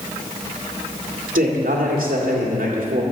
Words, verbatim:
Same, not having slept any the night before.